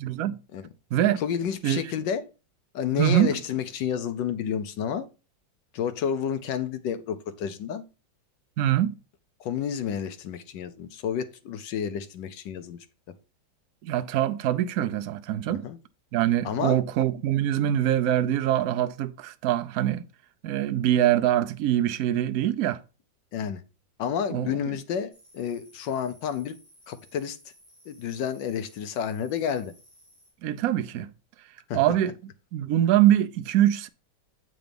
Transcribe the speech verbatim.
Güzel. Evet. Ve çok ilginç bir e, şekilde neyi hı. eleştirmek için yazıldığını biliyor musun ama? George Orwell'ın kendi de röportajından hı. komünizmi eleştirmek için yazılmış. Sovyet Rusya'yı eleştirmek için yazılmış bir kitap. Ya ta, tabii ki öyle zaten canım. Hı hı. Yani ama o komünizmin ve verdiği rahatlık da hani e, bir yerde artık iyi bir şey de değil ya. Yani ama o... günümüzde e, şu an tam bir kapitalist düzen eleştirisi haline de geldi. E tabii ki. Abi bundan bir iki üç